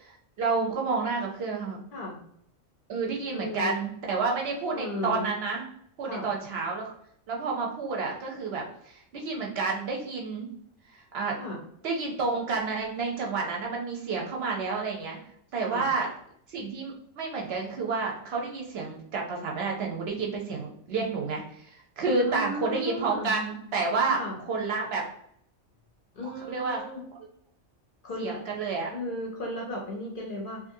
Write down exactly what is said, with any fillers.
เราก็มองหน้ากับเพื่อนค่ะค่ะเออได้ยินเหมือนกันแต่ว่าไม่ได้พูดในอืตอนนั้นมนะพูดในตอนค่ะเช้าแล้วแล้วพอมาพูดอะก็คือแบบได้ยินเหมือนกันได้ยินอ่าค่ะได้ยินตรงกันในในจังหวะนั้นนะมันมีเสียงเข้ามาแล้วอะไรเงี้ยแต่ว่าค่ะสิ่งที่ไม่เหมือนกันคือว่าเขาได้ยินเสียงจากภาษาไม่ได้แต่หนูได้ยินเป็นเสียงเรียกหนูไงคืออืต่างคนได้ยินพร้อมกันมแต่ว่าค่ะคนละแบบอืเขาเรียกว่ามคน เสียงกันเลยอะ เออคนละแบบไอ้นี่กันเลยว่า